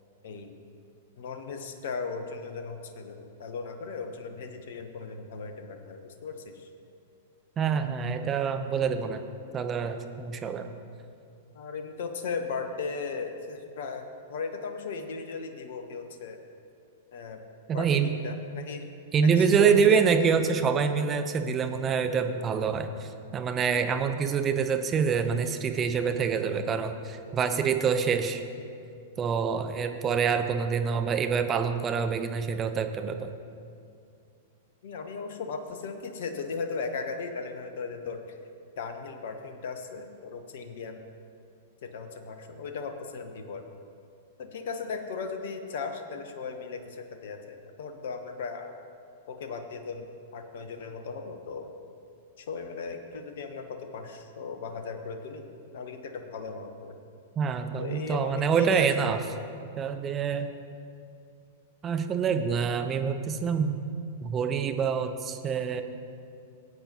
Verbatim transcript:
এই নন ভেজটা ওর জন্য যেন হচ্ছে ভালো না করে, ওর জন্য ভেজিটেরিয়ান কোনো যেন ভালো আইটেম রাখতে হবে, বুঝতে পারছিস? হ্যাঁ হ্যাঁ হ্যাঁ, এটা বলে দেবো না, তাহলে সমস্যা হবে না। আর এমনিতে হচ্ছে বার্থডে ধর, এটা তো অবশ্য ইন্ডিভিজুয়ালি দিব, ওকে হচ্ছে এখন বার্থডে কেকটা, নাকি নাকি ইন্ডিভিজুয়ালি দিবি নাকি হচ্ছে সবাই মিলে হচ্ছে দিলে মনে হয় এটা ভালো হয়। আহ, মানে এমন কিছু দিতে চাচ্ছি যে মানে স্মৃতি হিসেবে থেকে যাবে, কারণ ভার্সিটি তো শেষ। তো এরপরে আর কোনোদিনও বা এইভাবে পালন করা হবে কিনা সেটাও তো একটা ব্যাপার। এই আমি অবশ্য ভাবতেছিলাম কি, যে যদি হয়তো একা একা দিই তাহলে হয়তো ওই যে তোর ডানহিল পারফিউমটা আছে ওর হচ্ছে ইন্ডিয়ান, যেটা হচ্ছে ভার্সন, ওইটা ভাবতেছিলাম দিব আর কি। তো ঠিক আছে, দেখ তোরা যদি চাস তাহলে সবাই মিলে কিছু একটা দেওয়া যায়। ধর তো আমরা প্রায় ওকে বাদ দিয়ে তো আট নয় জনের মতো হবো, তো সবাই মিলে একটু যদি আমরা কত পাঁচশো বা হাজার করে তুলি তাহলে কিন্তু একটা ভালো অ্যামাউন্ট হবে। হ্যাঁ, তো তাহলে এই তো আর কি মানে ওইটা দেখতেছিলাম। এনাফ। এটা দিয়ে আসলে আহ, আমি ভাবতেছিলাম ঘড়ি বা হচ্ছে